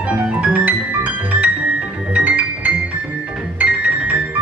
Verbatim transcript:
(no speech)